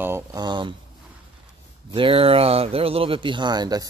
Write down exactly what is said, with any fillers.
Um, they're uh, they're a little bit behind. I